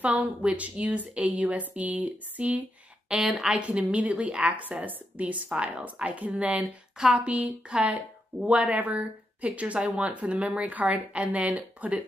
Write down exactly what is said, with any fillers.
phone, which use a U S B C, and I can immediately access these files. I can then copy, cut, whatever pictures I want from the memory card and then put it